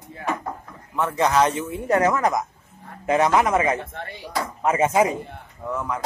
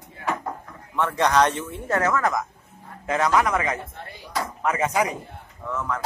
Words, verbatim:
Margahayu ini daerah mana, Pak? Daerah mana Margahayu? Margasari. Oh, Margasari.